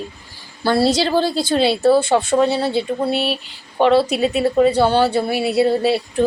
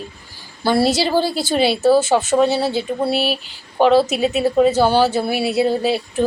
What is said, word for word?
মানে নিজের বলে কিছু নেই, তো সবসময় যেন যেটুকুনি করো তিলে তিলে করে জমাও, জমিয়ে নিজের হলে একটু